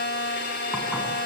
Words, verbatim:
(no speech)